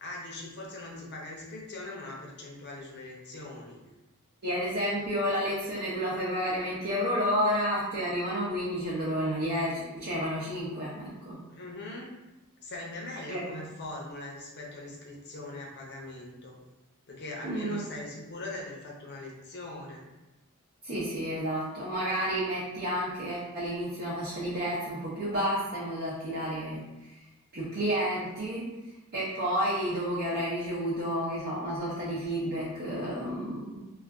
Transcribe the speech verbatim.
Ah, dici forse non si paga l'iscrizione ma una percentuale sulle lezioni. Sì, ad esempio la lezione tu la fai pagare venti euro l'ora, a te arrivano quindici e loro vanno dieci, cioè vanno cinque, ecco. Mhm. Sarebbe meglio come Eh, formula rispetto all'iscrizione a pagamento, perché almeno mm, stai sicuro di aver fatto una lezione. sì, sì, esatto. Magari metti anche all'inizio una fascia di prezzo un po' più bassa in modo da attirare più clienti e poi dopo che avrai ricevuto, che so, una sorta di feedback, ehm,